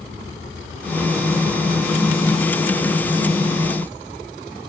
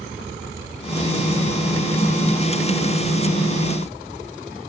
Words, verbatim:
(no speech)